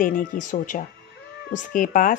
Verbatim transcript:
देने की सोचा। उसके पास